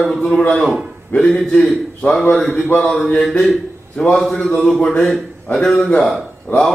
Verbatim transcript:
మిత్రులు కూడాను వెలిగించి స్వామివారికి దీపారాధన చేయండి, శివాష్టకం చదువుకోండి. అదేవిధంగా రామ